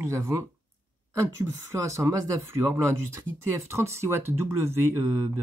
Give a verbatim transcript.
nous avons un tube fluorescent Mazda Fluor blanc industrie T F trente-six watts W. Euh,